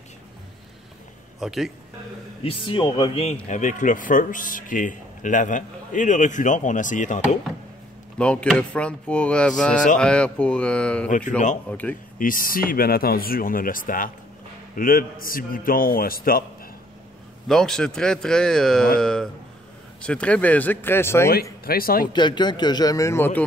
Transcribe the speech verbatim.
OK. Ici, on revient avec le first, qui est l'avant, et le reculon qu'on a essayé tantôt. Donc, euh, front pour avant, air pour euh, reculon. reculon. OK. Ici, bien entendu, on a le start, le petit bouton euh, stop. Donc, c'est très, très... Euh, ouais. C'est très basique, très simple. Oui, très simple. Pour quelqu'un qui n'a jamais eu une oui. moto